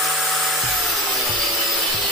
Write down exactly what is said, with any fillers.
(no speech)